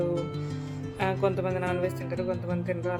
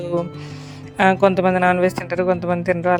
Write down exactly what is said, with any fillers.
కొంతమంది non veg తింటారు, కొంతమంది తినరు.